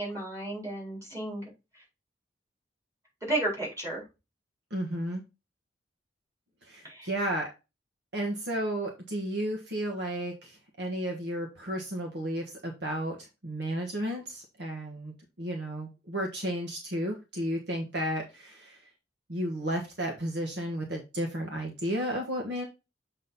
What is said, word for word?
in mind and seeing the bigger picture. Mhm. Yeah, and so do you feel like any of your personal beliefs about management and, you know, were changed too? Do you think that you left that position with a different idea of what management